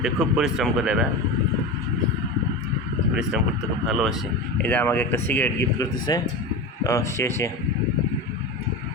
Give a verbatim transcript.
খুব পরিশ্রম করে এরা, পরিশ্রম করতে খুব ভালোবাসে। এই যে আমাকে একটা সিগারেট গিফট করতেছে। ও সে সে